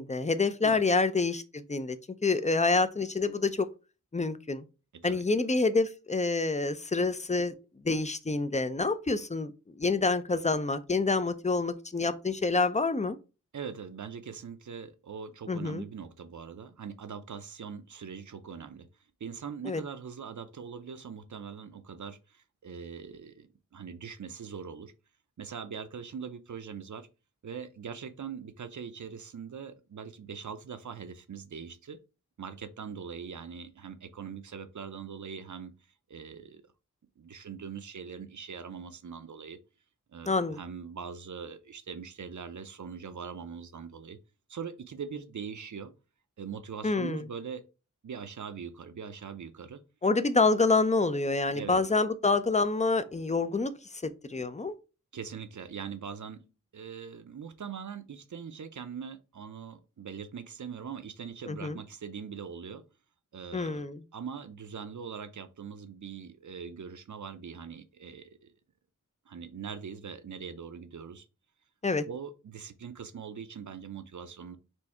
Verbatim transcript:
De Hı hedefler hı. yer değiştirdiğinde çünkü, eee, hayatın içinde bu da çok mümkün. E, tabii. Hani, yeni bir hedef, eee, sırası değiştiğinde ne yapıyorsun yeniden kazanmak, yeniden motive olmak için yaptığın şeyler var mı? Evet, evet. Bence kesinlikle o Hı çok hı. önemli bir nokta bu arada. Hani, adaptasyon süreci çok önemli. Bir insan ne Evet. kadar hızlı adapte olabiliyorsa muhtemelen o kadar, eee, hani, düşmesi zor olur. Mesela bir arkadaşımla bir projemiz var ve gerçekten birkaç ay içerisinde belki beş altı defa hedefimiz değişti. Marketten dolayı, yani, hem ekonomik sebeplerden dolayı hem, eee, düşündüğümüz şeylerin işe yaramamasından dolayı, eee, Anladım. hem bazı, işte, müşterilerle sonuca varamamamızdan dolayı. Sonra ikide bir değişiyor. Eee, motivasyonumuz, Hımm. böyle, bir aşağı bir yukarı, bir aşağı bir yukarı. Orada bir dalgalanma oluyor, yani. Evet. Bazen bu dalgalanma, eee, yorgunluk hissettiriyor mu? Kesinlikle. Yani, bazen, eee, muhtemelen içten içe kendime onu belirtmek istemiyorum ama içten Hı içe hı. bırakmak istediğim bile oluyor. Eee, Hımm. ama düzenli olarak yaptığımız bir, eee, görüşme var. Bir, hani, eee, hani, neredeyiz ve nereye doğru gidiyoruz? Evet. O disiplin kısmı olduğu için bence motivasyonu